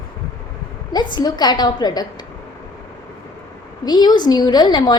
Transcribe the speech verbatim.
Let's look at our product. We use neural mnemonic